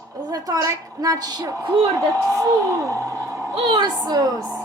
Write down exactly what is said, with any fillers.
Zatorek, znaczy się, kurde, tfu, Ursus!